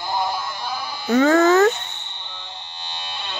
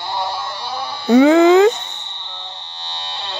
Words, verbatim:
Mm-hmm.